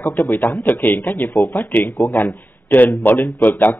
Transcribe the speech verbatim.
hai không một tám thực hiện các nhiệm vụ phát triển của ngành trên mọi lĩnh vực đã